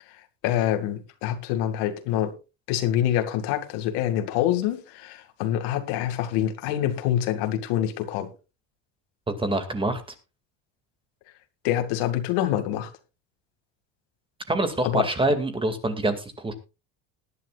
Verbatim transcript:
Ähm, da hatte man halt immer bisschen weniger Kontakt, also eher in den Pausen. Und dann hat der einfach wegen einem Punkt sein Abitur nicht bekommen. Was danach gemacht? Der hat das Abitur noch mal gemacht. Kann man das nochmal Aber schreiben oder muss man die ganzen Kurse?